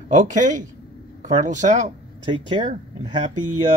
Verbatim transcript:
Okay, Carlos out. Take care and happy... Uh